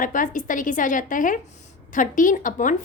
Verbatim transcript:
आपके पास इस तरीके से आ जाता है थर्टीन अपॉन